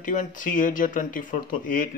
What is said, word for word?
twenty one three eight या twenty four तो eight